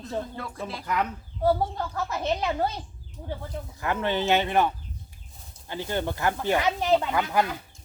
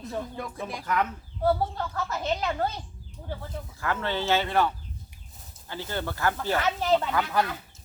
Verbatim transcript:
ยกยกต้มมะขามเออมึงยกเขาก็เห็นแล้วนุ้ยกูเดี๋ยวมาต้มมะขามหน่อยใหญ่พี่น้องอันนี้คือมะขามเปรี้ยวมะขามพันธุ์